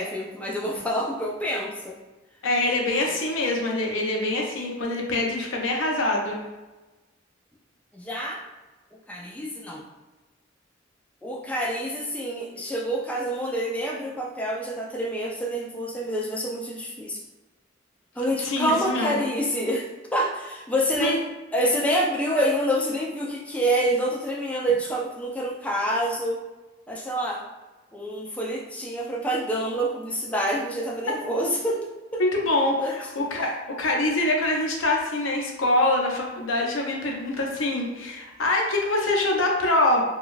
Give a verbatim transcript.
Mas eu vou falar o que eu penso. É, ele é bem assim mesmo, ele, ele é bem assim, quando ele pede, ele fica bem arrasado. Já o Carize, não. O Carize, assim, chegou o caso do mundo, ele nem abriu o papel e já tá tremendo, tá nervoso, meu Deus, vai ser muito difícil. Falei, tipo, calma, Carize. Você nem, você nem abriu ainda, você nem viu o que que é, então eu tô tremendo, aí descobre que não quer o caso, mas sei lá, um folhetinho, propaganda, publicidade, já tava nervoso. Muito bom. O, Ca... o Carize, ele é quando a gente tá assim na escola, na faculdade, alguém pergunta assim, ah, o que, que você achou da prova?